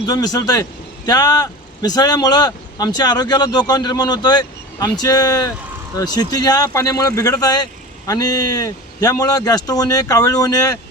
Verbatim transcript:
जो मिसळतंय त्या मिसळल्यामुळं आमच्या आरोग्याला धोका निर्माण होतोय। आमचे शेती ह्या पाण्यामुळे बिघडत आहे आणि यामुळं गॅस्ट्रो होणे, कावीळ होणे,